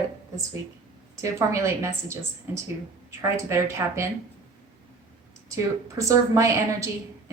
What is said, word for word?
this week to formulate messages and to try to better tap in, to preserve my energy